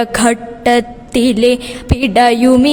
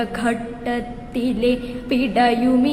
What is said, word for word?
ഘട്ടത്തിലെ പിടയുമി